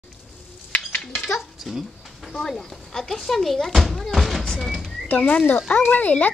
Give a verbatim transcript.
¿Listo? Sí. Hola, acá está mi gato Moro Wilson tomando agua de la